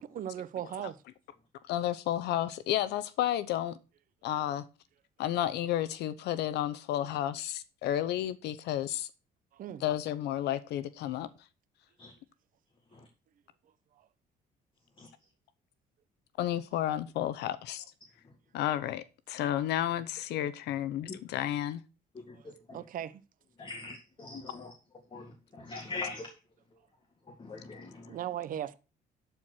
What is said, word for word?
Another full house. Another full house. Yeah, that's why I don't, uh, I'm not eager to put it on full house early because hmm. those are more likely to come up. twenty-four on full house. All right. So now it's your turn, Diane. Okay. Now I have